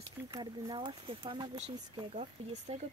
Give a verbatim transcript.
kardynała Stefana Wyszyńskiego dwudziestego